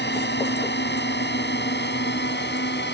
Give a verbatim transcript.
(no speech)